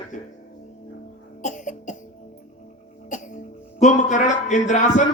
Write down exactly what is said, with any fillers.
Kumbhakarna Indrasan